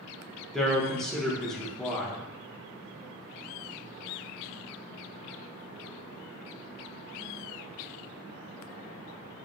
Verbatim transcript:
Darrow considered his reply.